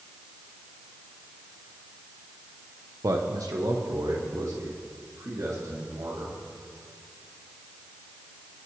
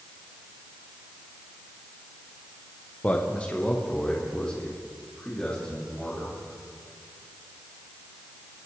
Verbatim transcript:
But Mister Lovejoy was a predestined martyr.